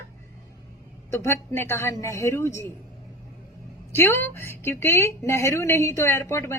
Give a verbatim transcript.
तो भक्त ने कहा नेहरू जी। क्यों? क्योंकि नेहरू ने ही तो एयरपोर्ट